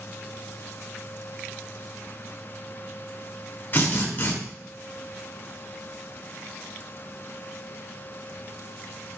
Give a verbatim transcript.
(no speech)